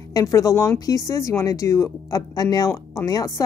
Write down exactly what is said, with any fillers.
And for the long pieces, you want to do a, a nail on the outside